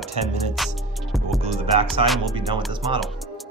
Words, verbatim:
ten minutes. We'll glue the back side and we'll be done with this model.